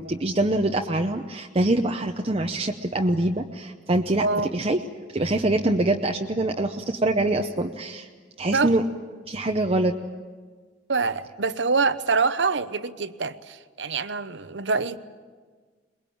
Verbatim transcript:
ما بتبقيش ضامنه ردود افعالهم. ده غير بقى حركاتهم على الشاشه بتبقى مريبه، فانت لا اه. بتبقي خايفه، بتبقي خايفه جدا بجد. عشان كده انا انا خفت اتفرج عليه اصلا. تحس اه. انه في حاجه غلط. بس هو بصراحة هيعجبك جدا، يعني أنا من رأيي